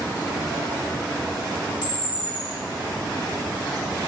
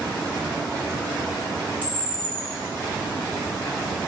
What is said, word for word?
(no speech)